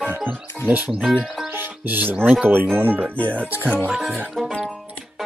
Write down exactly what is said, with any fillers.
And this one here, this is the wrinkly one, but yeah, it's kind of like that.